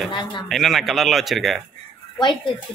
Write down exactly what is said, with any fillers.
என்னென்ன கலர்ல வச்சிருக்க? ஒயிட்